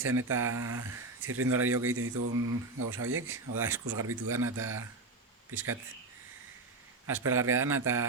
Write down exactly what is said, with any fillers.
Zen eta txirrindulariok egiten dituen gauza horiek, hau da eskuz garbitu dana eta pizkat aspergarria dana eta